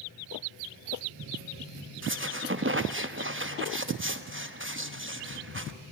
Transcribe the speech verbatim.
(no speech)